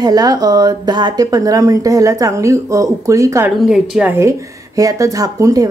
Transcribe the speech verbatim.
ह्याला दहा ते पंधरा मिनिटं ह्याला चांगली उकळी काढून घ्यायची आहे. हे आता झाकून ठेवा.